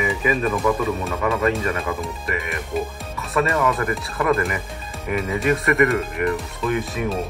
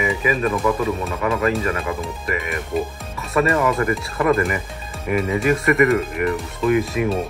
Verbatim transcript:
えー、剣でのバトルもなかなかいいんじゃないかと思って、えー、こう重ね合わせて力でね、えー、ねじ伏せてる、えー、そういうシーンを